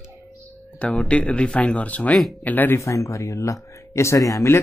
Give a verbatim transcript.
यताउति रिफाइन गर्छौं है यसलाई रिफाइन गरियो ल यसरी हामीले